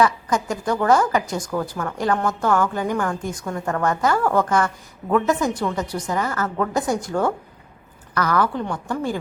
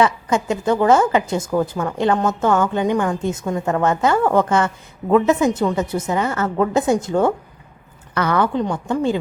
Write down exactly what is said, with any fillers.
కత్తెరతో కూడా కట్ చేసుకోవచ్చు మనం. ఇలా మొత్తం ఆకులన్నీ మనం తీసుకున్న తర్వాత ఒక గుడ్డ సంచి ఉంటుంది చూసారా, ఆ గుడ్డ సంచిలో ఆ ఆకులు మొత్తం మీరు